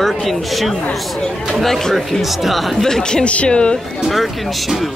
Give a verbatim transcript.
Birkin shoes. Birkenstock. Birkin shoe. Birkin shoe.